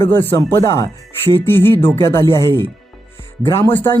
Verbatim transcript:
संपदा शेतीही धोक्यात आली आहे. ग्रामस्थांची